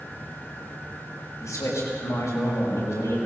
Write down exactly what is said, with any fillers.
He switched to marginal only to leave